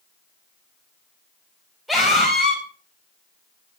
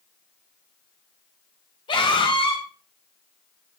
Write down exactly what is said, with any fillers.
(no speech)